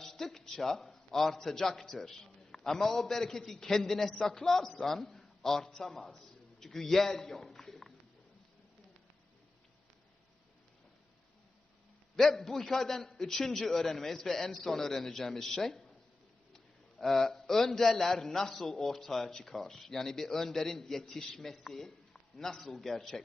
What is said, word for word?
açtıkça artacaktır. Ama o bereketi kendine saklarsan artamaz. Çünkü yer yok. Ve bu hikayeden üçüncü öğrenmemiz ve en son öğreneceğimiz şey, önderler nasıl ortaya çıkar? Yani bir önderin yetişmesi nasıl gerçekleşir?